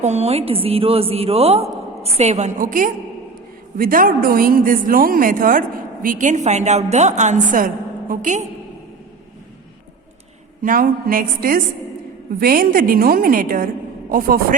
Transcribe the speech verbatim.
point zero zero seven. Okay, without doing this long method we can find out the answer. Okay, now next is when the denominator of a